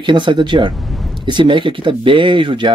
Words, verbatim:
aqui na saída de ar. Esse Mac aqui tá bem judiado.